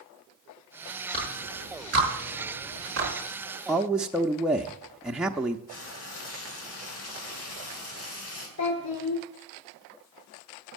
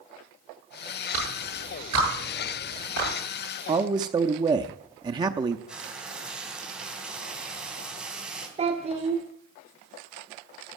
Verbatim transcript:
All was stowed away, and happily... Daddy.